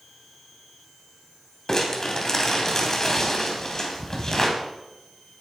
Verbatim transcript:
(no speech)